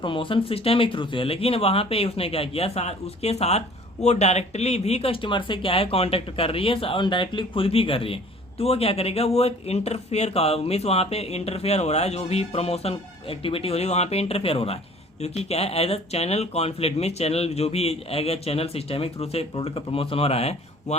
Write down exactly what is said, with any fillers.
promotion systemic through से, लेकिन वहाँ पे उसने क्या किया, सा, उसके साथ वो डायरेक्टली भी कस्टमर से क्या है कांटेक्ट कर रही है और डायरेक्टली खुद भी कर रही है, तो वो क्या करेगा, वो एक इंटरफेयर का मीन्स वहाँ पे इंटरफेयर हो रहा है, जो भी प्रमोशन एक्टिविटी हो रही है वहाँ पे इंटरफेयर हो रहा है, जो कि क्या है एज अ चैनल कॉन्फ्लिक्ट में चैनल जो भी as a channel systemic through से प्रोडक्ट का प्रमोशन हो रहा है वहाँ